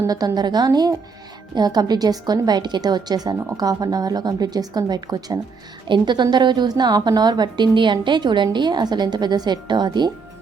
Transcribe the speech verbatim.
తొందర తొందరగానే కంప్లీట్ చేసుకొని బయటకి అయితే వచ్చేసాను. ఒక హాఫ్ అన్ అవర్లో కంప్లీట్ చేసుకొని బయటకు వచ్చాను. ఎంత తొందరగా చూసినా హాఫ్ అన్ అవర్ పట్టింది అంటే చూడండి అసలు ఎంత పెద్ద సెట్ అది.